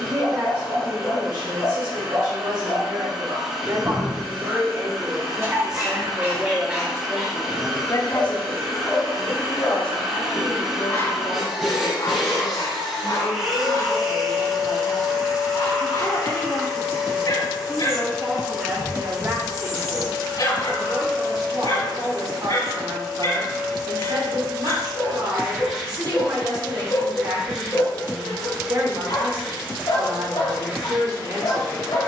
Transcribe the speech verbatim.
He attached the image to his sister, but she wasn't interested. Grandpa became very angry and threatened to send her away unless Christmas. Then hesitated. He realized he had to leave making one visit out of hand, and it was irrevocable once that happened. Before anyone could speak, Theo saw Celeste in a rasping voice. The voice of a swan always talks when I'm pleasant, and said with much pride, sitting at my destination back in the book, very much listening, while I made a mysterious answer to it.